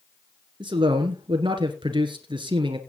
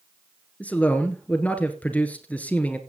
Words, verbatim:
This alone would not have produced the seeming